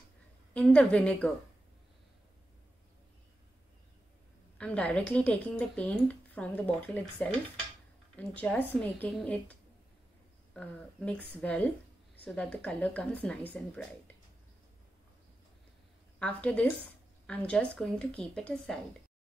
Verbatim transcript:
in the vinegar. I'm directly taking the paint from the bottle itself and just making it uh, mix well so that the color comes nice and bright. After this, I'm just going to keep it aside.